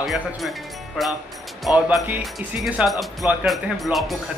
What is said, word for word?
आ गया सच में बड़ा। और बाकी इसी के साथ अब करते हैं ब्लॉग को खत्म।